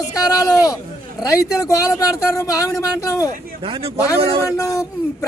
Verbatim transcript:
నమస్కారాలు. రైతులు గోల పెడతారు. మామిడి మండలం మామిడి మండలం